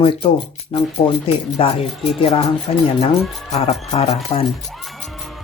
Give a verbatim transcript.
ito ng konti dahil titirahan kanya ng harap-harapan.